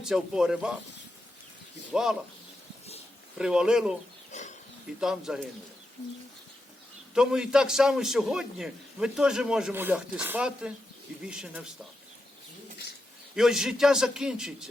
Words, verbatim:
в погребах, в підвалах, привалило і там загинули. Тому і так само сьогодні ми теж можемо лягти спати і більше не встати. І ось життя закінчиться.